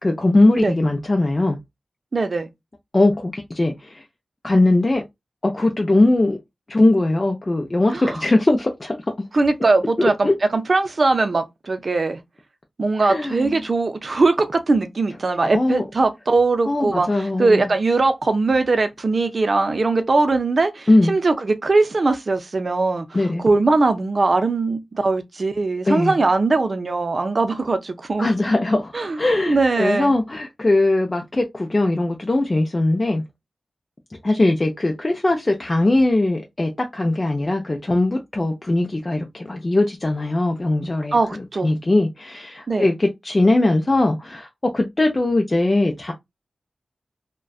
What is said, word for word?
그 건물이 되게 많잖아요. 네네. 어 거기 이제 갔는데 어 그것도 너무 좋은 거예요. 그 영화 속에 들어본 것처럼. 그니까요. 보통 약간 약간 프랑스 하면 막 되게 뭔가 되게 좋 좋을 것 같은 느낌이 있잖아요. 막 어. 에펠탑 어 떠오르고 막 그 맞아요. 약간 유럽 건물들의 분위기랑 이런 게 떠오르는데 음. 심지어 그게 크리스마스였으면 그 네네. 얼마나 뭔가 아름다울지 상상이 예. 안 되거든요, 안 가 봐 가지고. 맞아요. 네. 그래서 그 마켓 구경 이런 것도 너무 재밌었는데 사실 이제 그 크리스마스 당일에 딱 간 게 아니라 그 전부터 분위기가 이렇게 막 이어지잖아요, 명절의 아 그 그쵸. 분위기. 네. 이렇게 지내면서 어 그때도 이제 자